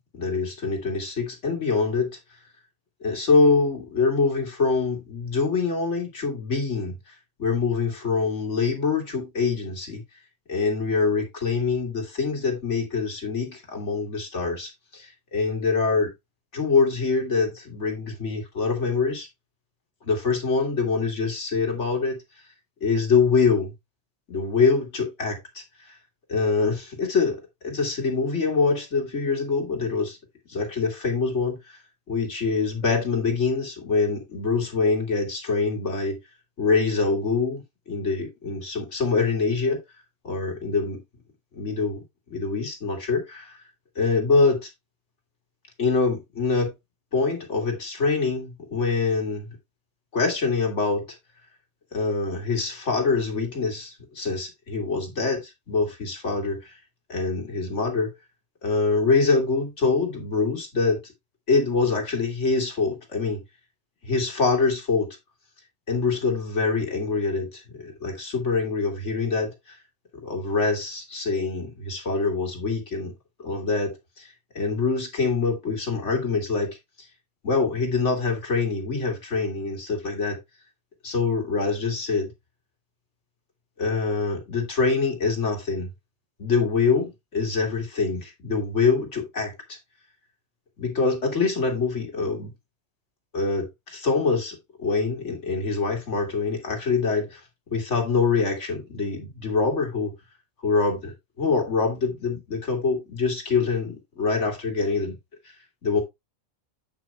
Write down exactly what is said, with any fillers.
that is twenty twenty-six and beyond it. Uh, So we're moving from doing only to being. We're moving from labor to agency, and we are reclaiming the things that make us unique among the stars. And there are two words here that brings me a lot of memories. The first one, the one you just said about it, is the will, the will to act. Uh, it's a it's a city movie I watched a few years ago, but it was it's actually a famous one, which is Batman Begins, when Bruce Wayne gets trained by Ra's al Ghul in the in some, somewhere in Asia or in the Middle Middle East, not sure. Uh, but in a, in a point of its training, when questioning about uh, his father's weakness, since he was dead, both his father and his mother, uh, Ra's al Ghul told Bruce that it was actually his fault. I mean, his father's fault. And Bruce got very angry at it, uh, like super angry of hearing that, of Raz saying his father was weak and all of that. And Bruce came up with some arguments like, well, he did not have training, we have training and stuff like that. So Raz just said, uh, the training is nothing. The will is everything. The will to act. Because at least on that movie, uh, uh, Thomas Wayne and, and his wife Martha Wayne actually died without no reaction. The the robber who who robbed who robbed the, the, the couple just killed him right after getting the the